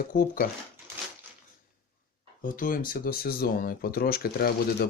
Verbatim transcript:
Закупка. Готуємося до сезону і потрошки треба буде